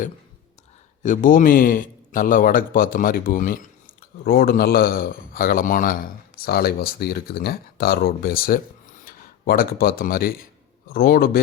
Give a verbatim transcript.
இது பூமி நல்லா வடக்கு பார்த்த மாதிரி பூமி, ரோடு நல்ல அகலமான சாலை வசதி இருக்குதுங்க. தார் ரோடு பேஸு வடக்கு பார்த்த மாதிரி ரோடு பே